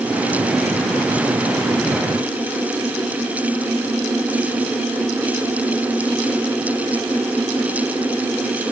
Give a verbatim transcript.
(no speech)